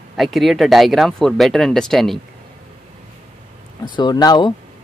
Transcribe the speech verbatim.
I create a diagram for better understanding. So now